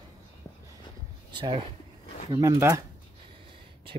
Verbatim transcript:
So remember to